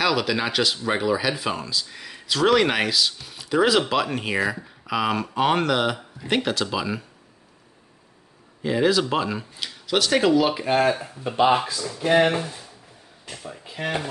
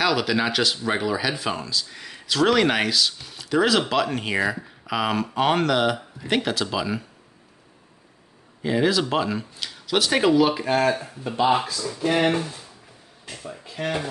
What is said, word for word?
tell that they're not just regular headphones. It's really nice. There is a button here um, on the, I think that's a button. Yeah, it is a button. So let's take a look at the box again, if I can.